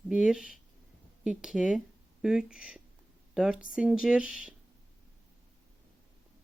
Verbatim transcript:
bir iki üç dört zincir,